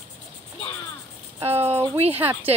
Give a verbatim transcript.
Oh, we have to